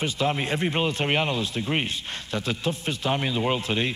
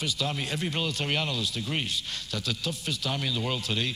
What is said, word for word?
toughest army. Every military analyst agrees that the toughest army in the world today